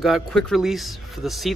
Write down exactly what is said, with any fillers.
Got quick release for the seat